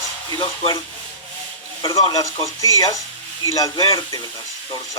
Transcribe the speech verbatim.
y los cuer- perdón, las costillas y las vértebras dorsales.